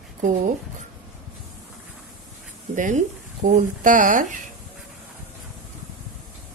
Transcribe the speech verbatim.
Coke, দেন কোলতার,